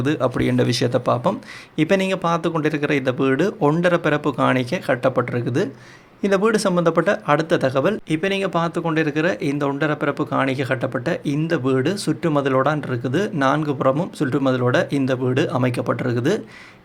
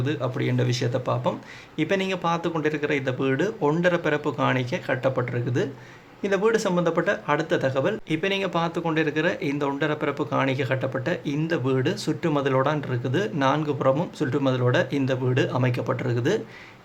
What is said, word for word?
அப்படின்ற விஷயத்தை பார்ப்போம். இப்போ நீங்கள் பார்த்து கொண்டிருக்கிற இந்த வீடு ஒன்றரை பிறப்பு காணிக்க கட்டப்பட்டிருக்குது. இந்த வீடு சம்பந்தப்பட்ட அடுத்த தகவல், இப்போ நீங்கள் பார்த்து கொண்டிருக்கிற இந்த ஒன்றரை பிறப்பு காணிக்க கட்டப்பட்ட இந்த வீடு சுற்றுமதிலோடான் இருக்குது. நான்கு புறமும் சுற்றுமதிலோட இந்த வீடு அமைக்கப்பட்டிருக்குது.